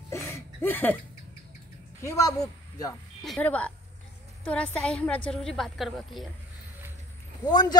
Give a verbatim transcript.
की बाबू जा अरे बा तोरा से आई हमरा जरूरी बात करबा की है। कौन